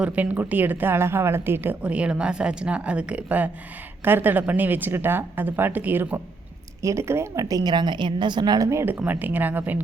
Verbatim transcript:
ஒரு பெண்குட்டி எடுத்து அழகாக வளர்த்திட்டு ஒரு ஏழு மாதம் ஆச்சுன்னா அதுக்கு இப்போ கருத்தடை பண்ணி வச்சுக்கிட்டா அது பாட்டுக்கு இருக்கும். எடுக்கவே மாட்டேங்கிறாங்க, என்ன சொன்னாலுமே எடுக்க மாட்டேங்கிறாங்க பெண்